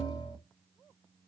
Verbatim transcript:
(no speech)